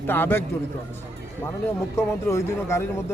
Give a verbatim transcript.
একটা আবেগ জড়িত আছে। মাননীয় মুখ্যমন্ত্রী ওই দিনও গাড়ির মধ্যে